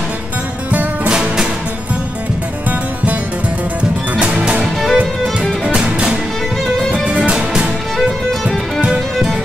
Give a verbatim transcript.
(no speech)